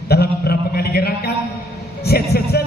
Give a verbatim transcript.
dalam beberapa kali gerakan set set set